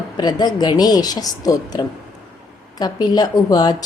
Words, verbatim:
प्रद गणेशस्तोत्रम्। कपिल उवाच